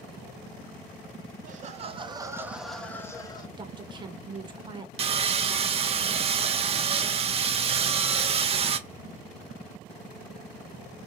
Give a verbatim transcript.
Doctor Kemp moved quietly.